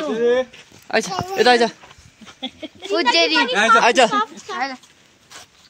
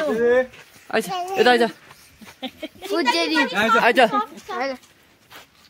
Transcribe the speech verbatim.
eyes यता eyes eyes